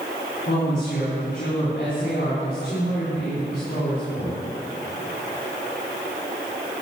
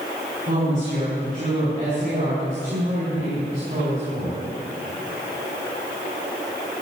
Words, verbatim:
No, monsieur. Your S A R is two hundred eighty pistoles more.